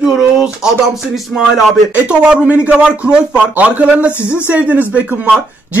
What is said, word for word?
diyoruz. Adamsın İsmail abi. Eto'o var, Rummenigge var, Cruyff var. Arkalarında sizin sevdiğiniz Beckham var.